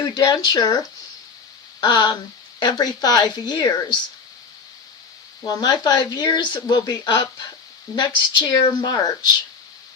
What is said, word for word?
denture um, every five years. Well, my five years will be up next year, March.